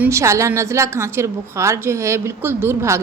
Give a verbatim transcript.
इंशाल्लाह नज़ला खांसी और बुखार जो है बिल्कुल दूर भाग